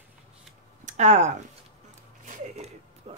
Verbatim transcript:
uh,